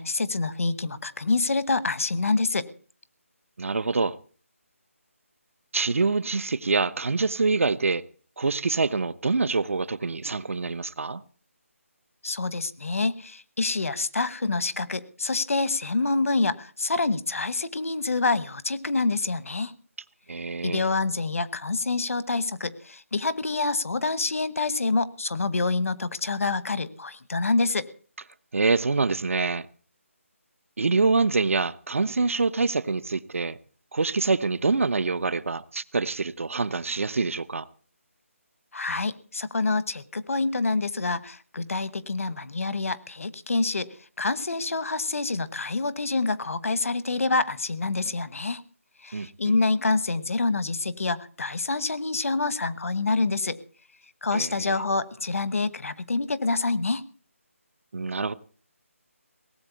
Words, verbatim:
施設の雰囲気も確認すると安心なんです。なるほど。治療実績や患者数以外で、公式サイトのどんな情報が特に参考になりますか？そうですね。医師やスタッフの資格、そして専門分野、さらに在籍人数は要チェックなんですよね。へ医療え、安全や感染症対策、リハビリや相談支援体制もその病院の特徴がわかるポイントなんです。えー、そうなんですね。医療安全や感染症対策について、公式サイトにどんな内容があればしっかりしていると判断しやすいでしょうか？はい、そこのチェックポイントなんですが、具体的なマニュアルや定期研修、感染症発生時の対応手順が公開されていれば安心なんですよね。うんうん。院内感染ゼロの実績や第三者認証も参考になるんです。こうした情え報を一覧で比べてみてくださいね。ー、なるほど。